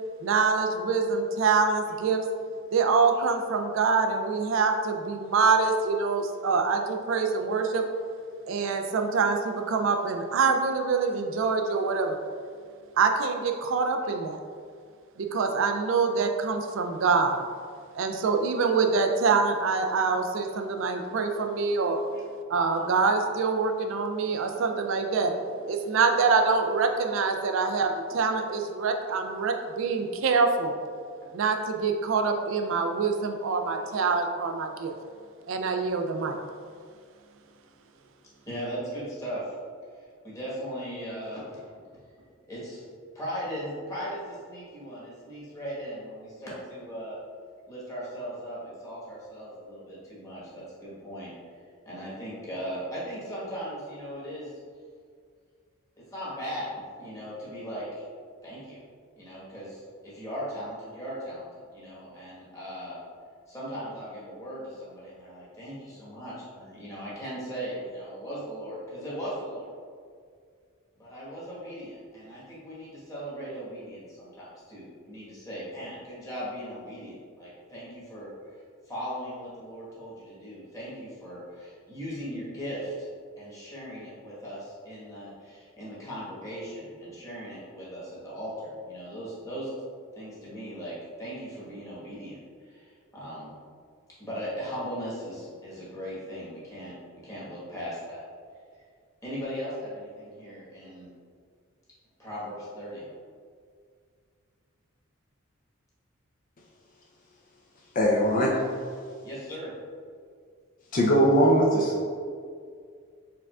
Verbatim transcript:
knowledge, wisdom, talents, gifts. They all come from God, and we have to be modest. You know, uh, I do praise and worship, and sometimes people come up and I really, really enjoyed you or whatever. I can't get caught up in that because I know that comes from God. And so even with that talent, I, I'll say something like, pray for me, or uh, God is still working on me, or something like that. It's not that I don't recognize that I have the talent. It's rec- I'm rec- being careful not to get caught up in my wisdom or my talent or my gift. And I yield the mic. Yeah, that's good stuff. We definitely, uh, it's pride is pride is a sneaky one. It sneaks right in when we start to uh, lift ourselves up, exalt ourselves a little bit too much. That's a good point. And I think uh, I think sometimes, you know, it is. It's not bad, you know, to be like, thank you, you know, because if you are talented, you are talented, you know, and uh, sometimes I'll give a word to somebody and they're like, thank you so much. And, you know, I can say, you know, it was the Lord, because it was the Lord, but I was obedient. And I think we need to celebrate obedience sometimes too. We need to say, man, good job being obedient. Like, thank you for following what the Lord told you to do. Thank you for using your gift and sharing it with us in the in the congregation, and sharing it with us at the altar. You know, those those things to me, like, thank you for being obedient. Um, but I, humbleness is is a great thing. We can't we can't look past that. Anybody else have anything here in Proverbs thirty? Hey, all right? Yes, sir. To go along with this